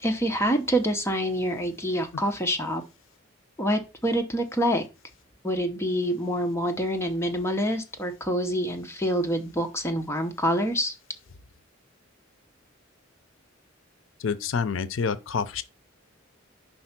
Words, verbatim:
If you had to design your ideal coffee shop, what would it look like? Would it be more modern and minimalist, or cozy and filled with books and warm colors? To design my ideal coffee